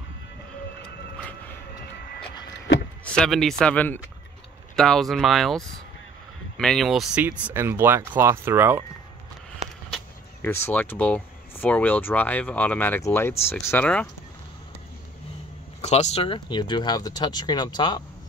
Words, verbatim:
seventy-seven thousand miles. Manual seats and black cloth throughout. Your selectable four-wheel drive, automatic lights, et cetera. Cluster, you do have the touchscreen up top.